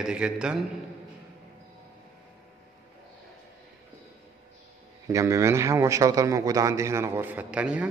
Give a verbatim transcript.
عادي جدا جنب منها، والشرطة الموجودة عندي هنا الغرفة التانية.